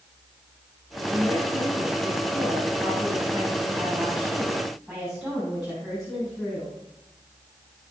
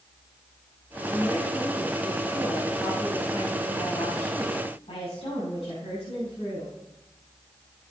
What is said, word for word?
by a stone which a herdsman threw.